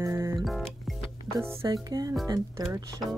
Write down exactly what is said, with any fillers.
And the second and third shelf